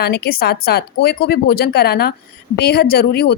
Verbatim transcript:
आने के साथ साथ कुएं को भी भोजन कराना बेहद ज़रूरी होता है।